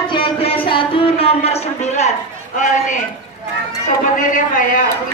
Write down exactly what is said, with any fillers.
C C satu nomor sembilan. Oh ini. Sepertinya kayak